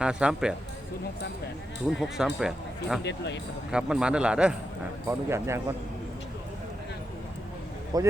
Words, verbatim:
ห้าสามแปดศูนย์หกสามแปดศูนย์หกสามแปดครับมันมาได้หลายเด้อขออนุญาตย่างก่อน